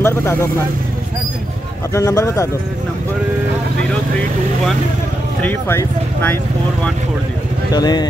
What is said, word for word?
Number बता दो अपना अपना नंबर बता दो। Number zero three to one three five nine four one four zero. चलें।